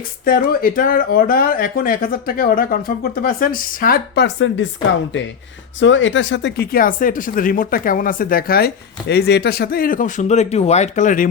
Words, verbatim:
X তেরো এটার order এখন এক হাজার টাকায় অর্ডার কনফার্ম করতে পারছেন ষাট পার্সেন্ট ডিসকাউন্টে। সো এটার সাথে কী কী আছে, এটার সাথে রিমোটটা কেমন আছে দেখায়। এই যে এটার সাথে এরকম সুন্দর একটি হোয়াইট কালার রিমোট